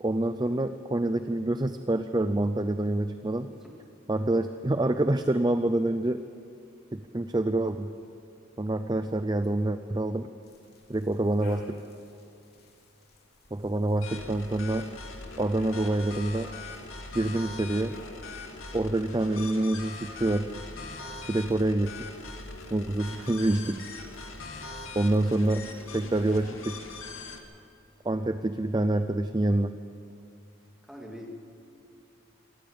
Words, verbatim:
Ondan sonra Konya'daki Migros'a sipariş verdim Antalya'dan yola çıkmadan. Arkadaş, arkadaşlarımı almadan önce gittim çadırı aldım. Sonra arkadaşlar geldi onları aldım. Direkt otobana bastık. Otobana bastıktan sonra Adana dolaylarında girdim içeriye. Orada bir tane ünlü muzlu sütçü var. Direkt oraya gittik. Muzlu sütümüzü içtik. Ondan sonra tekrar yola çıktık. Antep'teki bir tane arkadaşın yanına.